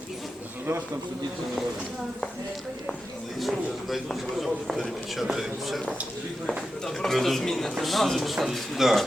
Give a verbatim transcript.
Государством судиться не можна. Але якщо не знайдуть зв'язок, то перепечатають все. Просто змінити назву.